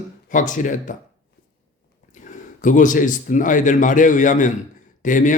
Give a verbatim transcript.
확실했다. 그곳에 있었던 아이들 말에 의하면 대명